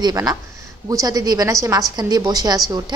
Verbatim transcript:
দিবে না, গুছাতে দিবে না, সে মাঝখান দিয়ে বসে আছে উঠে।